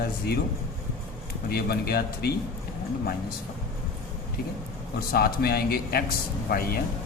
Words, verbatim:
Zero और ये बन गया थ्री एंड माइनस फाइव। ठीक है, और साथ में आएंगे एक्स वाई एन